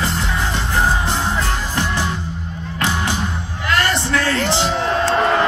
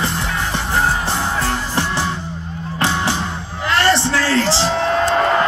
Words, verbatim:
That's neat.